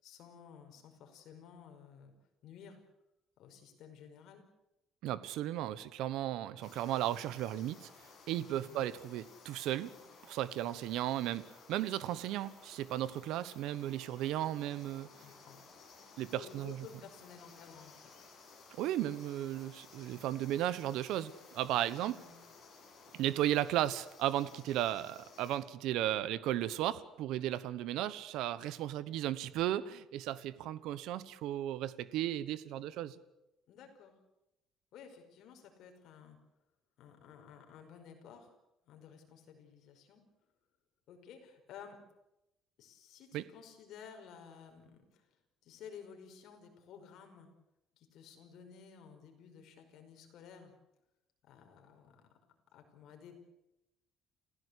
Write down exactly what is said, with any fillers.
sans, sans forcément euh, nuire au système général. Absolument, ouais, c'est clairement ils sont clairement à la recherche de leurs limites et ils peuvent pas les trouver tout seuls. C'est pour ça qu'il y a l'enseignant et même même les autres enseignants, si c'est pas notre classe, même les surveillants, même, heu, les personnages, Beaucoup de personnel encadrant, en fait. oui, même, heu, le les femmes de ménage, ce genre de choses. Ah, par exemple, nettoyer la classe avant de quitter la avant de quitter le l'école le soir pour aider la femme de ménage, ça responsabilise un petit peu et ça fait prendre conscience qu'il faut respecter, aider, ce genre de choses. D'accord. Oui, effectivement, ça peut être un, un, un- un- un bon apport, hein, de responsabilisation. Ok. Euh, si tu Oui. considères la, tu sais, l'évolution des programmes qui te sont donnés en début de chaque année scolaire à, à, comment, à des